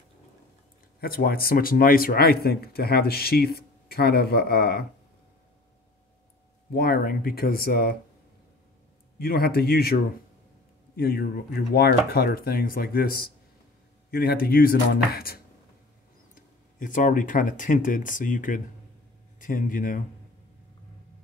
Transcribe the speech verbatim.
That's why it's so much nicer, I think, to have the sheath kind of uh, uh, wiring, because uh, you don't have to use your, you know, your your wire cutter things like this. You don't have to use it on that. It's already kind of tinted, so you could tint, you know.